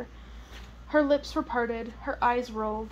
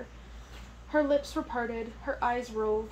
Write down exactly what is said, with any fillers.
Her lips were parted, her eyes rolled.